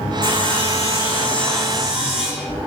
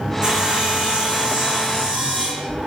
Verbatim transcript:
(no speech)